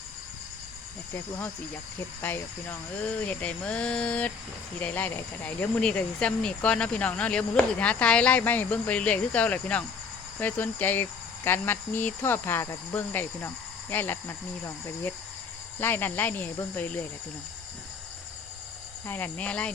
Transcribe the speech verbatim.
แต่ผู้เฮาสิอยากเฮ็ดไปพี่น้องเออเฮ็ดได้หมดสิได้รายได้ก็ได้เดี๋ยวมื้อนี้ก็สิซ้ำนี่ก่อนเนาะพี่น้องเนาะเดี๋ยวมื้อรุ่นสิหาทายไล่ไม้เบิ่งไปเรื่อยๆคือเก่าแหละพี่น้องเพื่อสนใจการมัดมีทอผ้าก็เบิ่งได้พี่น้องยายรัดมัดมีพร้อมก็เฮ็ดไล่นั่นไล่นี่ให้เบิ่งไปเรื่อยๆแหละพี่น้องไล่นั่นแน่ไล่